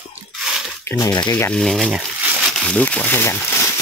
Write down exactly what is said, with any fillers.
Cái này là cái ganh nha cả nhà, nước của cái ganh.